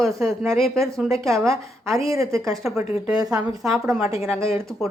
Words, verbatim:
நிறைய பேர் சுண்டைக்காவை அரியறதுக்கு கஷ்டப்பட்டுக்கிட்டு சமைக்க சாப்பிட மாட்டேங்கிறாங்க, எடுத்து போட்டு